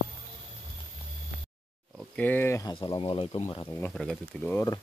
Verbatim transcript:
Oke, assalamualaikum warahmatullahi wabarakatuh dulur.